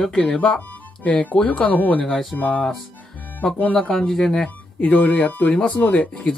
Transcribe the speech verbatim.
よければ、えー、高評価の方お願いします。まあ、こんな感じでね、いろいろやっておりますので、引き続き